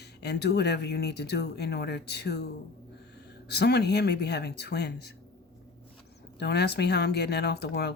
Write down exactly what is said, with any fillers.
and do whatever you need to do in order to... Someone here may be having twins. Don't ask me how I'm getting that off the world